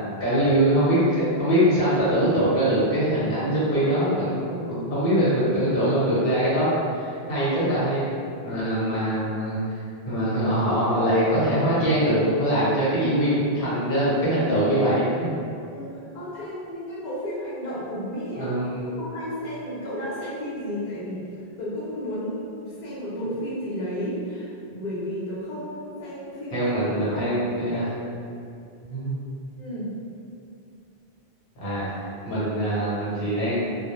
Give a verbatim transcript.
Tại vì không biết không biết sao mà tưởng tượng ra được cái hình ảnh zombie đó, mà không biết là tưởng tượng ra được ra cái đó. Hay, rất là hay. Mà mà họ họ họ lại có thể hóa trang được, làm cho cái diễn viên thành ra một cái hình tượng như vậy. Ờ, thế những cái bộ phim hành động của Mỹ ấy, Ừm, cậu hay xem cậu đang xem phim gì? Tại vì tớ cũng muốn xem một bộ phim gì đấy, bởi vì tớ không xem phim Theo Hàn mình mình hay lâu. à, Ừ. à mình à, mình thì đang